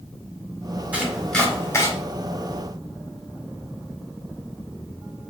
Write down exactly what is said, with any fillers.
(no speech)